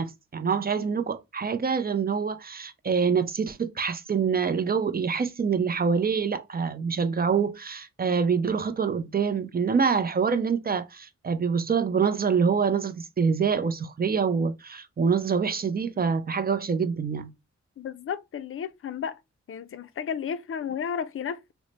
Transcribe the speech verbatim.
نفس يعني هو مش عايز منكم حاجة غير إن هو آآ نفسيته تتحسّن، الجو يحس إن اللي حواليه لأ، بيشجّعوه، آآ بيدّوا له خطوة لقدّام، إنّما الحوار إن أنت آآ بيبصّوا لك بنظرة اللي هو نظرة استهزاء وسخرية و ونظرة وِحشة دي، ف فحاجة وِحشة جدًا يعني. بالضبط، اللي يفهم بقى، يعني أنتِ محتاجة اللي يفهم ويعرف ينفّذ.